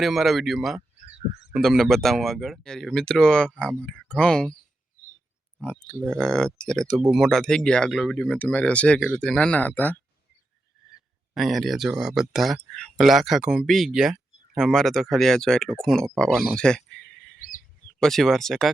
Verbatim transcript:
અમારા વિડીયોમાં હું તમને બતાવું આગળ મિત્રો આ મારા ઘઉં એટલે અત્યારે તો બહુ મોટા થઈ ગયા આગલો વિડીયો મેં તમારે શેર કર્યો તે નાના હતા અહીંયા રહ્યા જો આ બધા ઓલા આખા ઘઉં પી ગયા અમારે તો ખાલી આ જો એટલો ખૂણો પાવાનો છે પછી વારસે કાકા